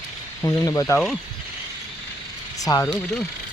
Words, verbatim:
હું તમને બતાવું સારું બધું